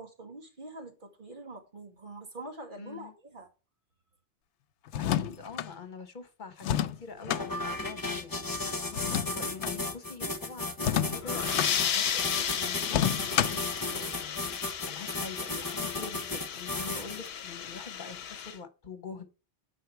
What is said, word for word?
وصلوش فيها للتطوير المطلوب، هم بس هم شغالين امم عليها. اكيد. اه ما انا بشوف حاجات كتيره قوي عن الموضوع ده يعني. يعني بصي طبعا في دول ملهاش حل. يعني انا عايزه اقول لك ان الواحد بقى يختصر وقت وجهد